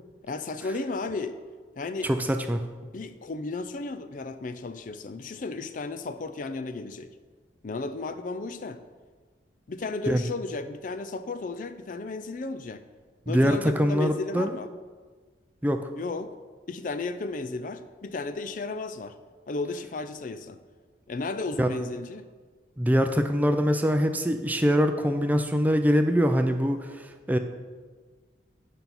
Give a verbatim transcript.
Ya saçma değil mi abi? Yani Çok saçma. bir kombinasyon ya- yaratmaya çalışırsın. Düşünsene üç tane support yan yana gelecek. Ne anladım abi ben bu işten? Bir tane dövüşçü Yani olacak, bir tane support olacak, bir tane menzilli olacak. diğer Naruto'nun takımda menzilli var takımlarda mı? yok. Yok. İki tane yakın menzil var. Bir tane de işe yaramaz var. Hadi o da şifacı sayılsın. E nerede uzun Ya menzilci? diğer takımlarda mesela hepsi işe yarar kombinasyonlara gelebiliyor. Hani bu e,